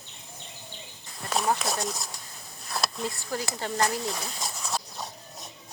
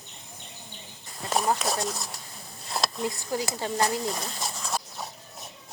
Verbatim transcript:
এখন মশলাটা মিক্স করে কিন্তু আমি নামিয়ে নেব।